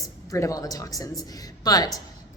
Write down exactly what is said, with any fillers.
rid of all the toxins. But